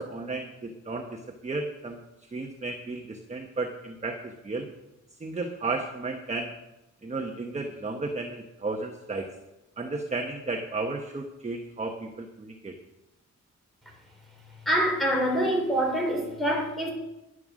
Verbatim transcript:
online dis- don't disappear. Some streets may feel distant, but impact is real. A single harsh moment can, you know, linger longer than a thousand strikes. Understanding that power should change how people communicate. And another important step is